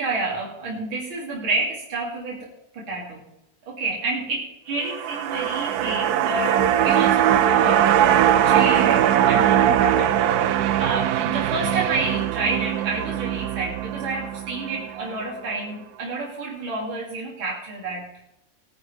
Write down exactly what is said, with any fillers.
Yeah, yeah. Uh, this is the bread stuffed with potato. Okay, and it really feels very plain. And we also put uh, chili and onion. Uh, the first time I tried it, I was really excited because I have seen it a lot of time. A lot of food vloggers, you know, capture that